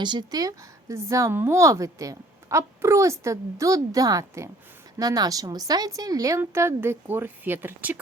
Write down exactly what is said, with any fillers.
можете замовити, а просто додати на нашому сайті Лента Декор Фетр.